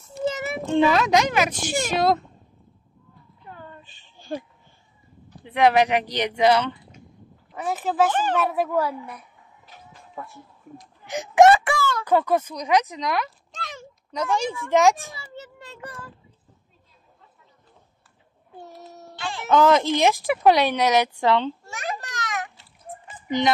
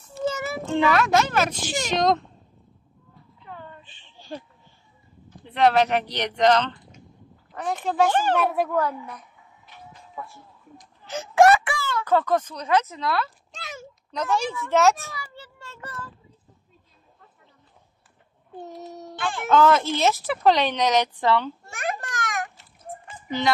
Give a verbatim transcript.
No, daj Marcysiu. Zobacz, jak jedzą. One chyba są bardzo głodne. Koko! Koko słychać, no? No to idź dać. O, i jeszcze kolejne lecą.